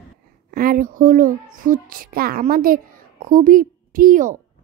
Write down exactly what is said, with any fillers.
আর হলো ফুচকা আমাদের খুবই প্রিয়।